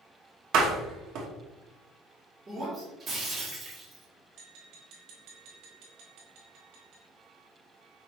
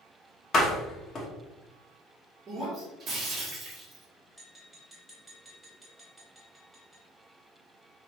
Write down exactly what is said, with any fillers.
Whoops.